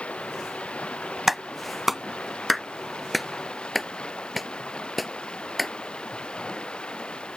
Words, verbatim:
(no speech)